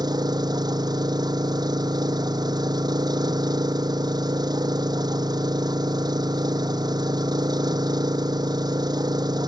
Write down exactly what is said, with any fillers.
(no speech)